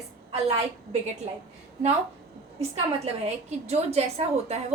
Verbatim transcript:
Alike बिगेट like. Now इसका मतलब है कि जो जैसा होता है वो